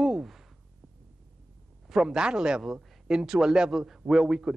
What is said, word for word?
move from that level into a level where we could